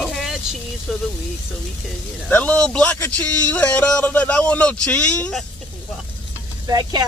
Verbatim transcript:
Had cheese for the week so we could, you know. That little block of cheese you had out of that, that wasn't no cheese. That cat.